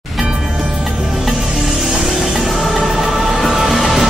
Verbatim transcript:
(no speech)